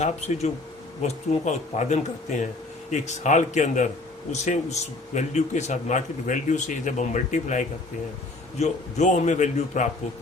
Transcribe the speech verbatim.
आपसे जो वस्तुओं का उत्पादन करते हैं एक साल के अंदर, उसे उस वैल्यू के साथ मार्केट वैल्यू से जब हम मल्टीप्लाई करते हैं, जो जो हमें वैल्यू प्राप्त होती है